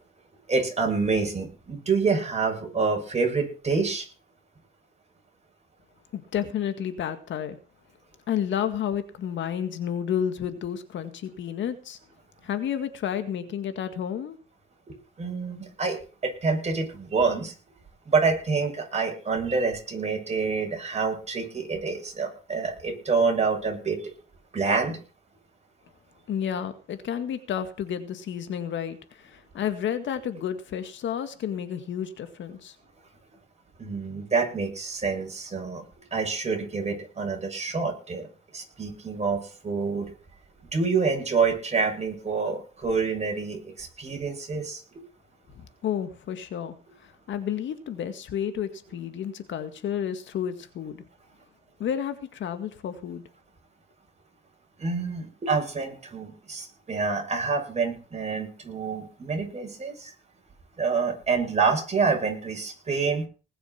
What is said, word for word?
It's amazing. Do you have a favorite dish? Definitely pad thai. I love how it combines noodles with those crunchy peanuts. Have you ever tried making it at home? Mm, I attempted it once, but I think I underestimated how tricky it is. Uh, it turned out a bit bland. Yeah, it can be tough to get the seasoning right. I've read that a good fish sauce can make a huge difference. Mm, that makes sense. Uh, I should give it another shot. Uh, Speaking of food, do you enjoy traveling for culinary experiences? Oh, for sure. I believe the best way to experience a culture is through its food. Where have you traveled for food? Mm, I went to yeah, I have went uh, to many places, uh, and last year I went to Spain.